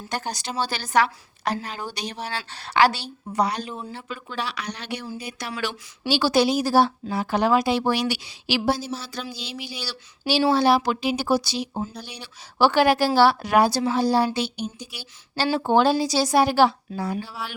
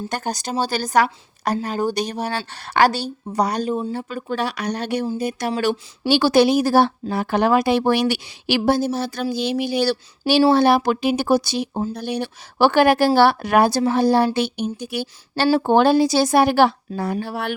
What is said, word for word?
ఎంత కష్టమో తెలుసా అన్నాడు దేవానంద్. అది వాళ్ళు ఉన్నప్పుడు కూడా అలాగే ఉండే తమ్ముడు, నీకు తెలియదుగా, నాకు అలవాటైపోయింది. ఇబ్బంది మాత్రం ఏమీ లేదు. నేను అలా పుట్టింటికి వచ్చి ఉండలేను. ఒక రకంగా రాజమహల్ లాంటి ఇంటికి నన్ను కోడల్ని చేశారుగా నాన్న వాళ్ళు.